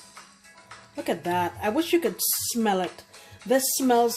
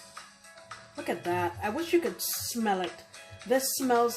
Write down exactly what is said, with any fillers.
Look at that. I wish you could smell it. This smells